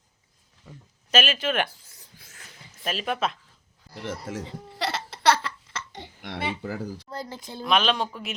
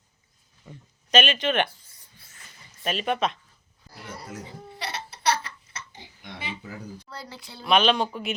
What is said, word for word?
తల్లి చూడరా తల్లి పాప మళ్ళా మొక్కు